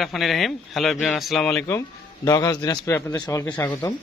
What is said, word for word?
রহিম। Hello everyone, আসসালামু আলাইকুম। Dog house দিনাজপুরে আপনাদের সকলকে স্বাগতম।